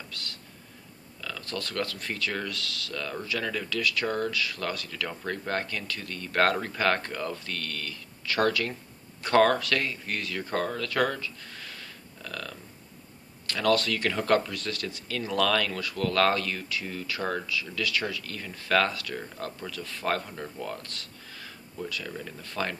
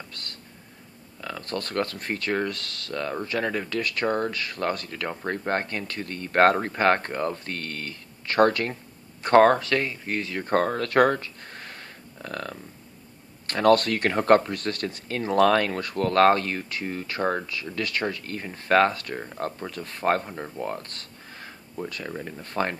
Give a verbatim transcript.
Uh, it's also got some features. Uh, regenerative discharge allows you to dump right back into the battery pack of the charging car, say, if you use your car to charge. Um, and also you can hook up resistance in line, which will allow you to charge or discharge even faster, upwards of five hundred watts, which I read in the fine